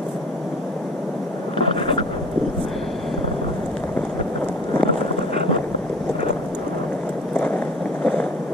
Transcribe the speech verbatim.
(no speech)